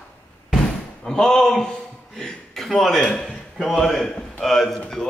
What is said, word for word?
I'm home. Come on in. Come on in. Uh,